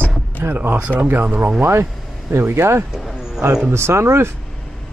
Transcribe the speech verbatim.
Oh, sorry, I'm going the wrong way. There we go. Open the sunroof.